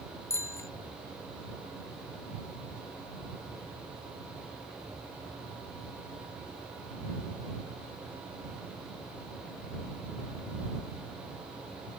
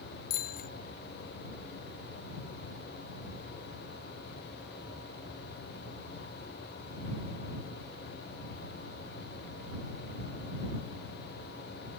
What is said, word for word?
(no speech)